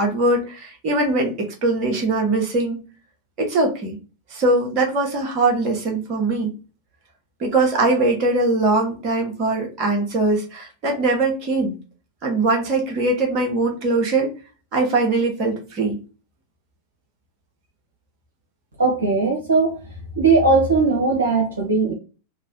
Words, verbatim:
outward even when explanation are missing. It's okay. So that was a hard lesson for me because I waited a long time for answers that never came. And once I created my own closure, I finally felt free. Okay, so they also know that being